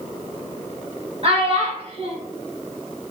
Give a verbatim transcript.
Alright.